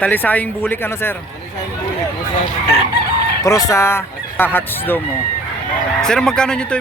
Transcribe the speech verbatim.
Talisaying bulik ano sir? Talisaying bulik, cross sa Hatch Dome. Sir, magkano nyo ito